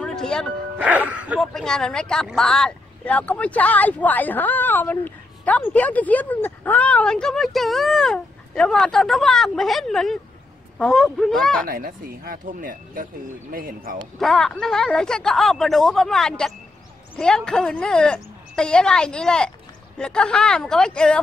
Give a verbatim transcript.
เทียงพวกไปงานอะไรกลับบ้านเราก็ไม่ใช่ฝ่ายห้ามันทำเที่ยวจะเที่ยวมันห้ามันก็ไม่เจอแล้วมาตอนระหว่างไม่เห็นมันโอ้คุณเนี่ยตอนไหนนะสี่ห้าทุ่มเนี่ยก็คือไม่เห็นเขาจะไม่เห็นเลยฉันก็ออกมาดูประมาณจะเที่ยงคืนนี่ตีอะไรนี่แหละแล้วก็ห้ามันก็ไม่เจอ